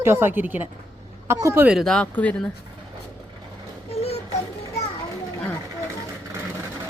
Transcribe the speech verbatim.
Of ആക്കിയിരിക്കണേ. അക്കുപ്പ വരും, ഇതാ അക്കു വരുന്നു. ആ